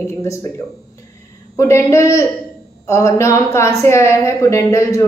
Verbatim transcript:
making this video. Pudendal uh, नाम कहाँ से आया है? Pudendal जो